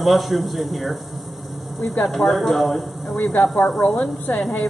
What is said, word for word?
Mushrooms in here. We've got Bart, and, and we've got Bart Rowland saying, "Hey."